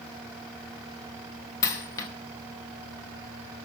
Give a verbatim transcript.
(no speech)